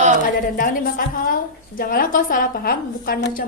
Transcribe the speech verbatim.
Kalau ada dendam dimakan halal, janganlah kau salah paham, bukan macam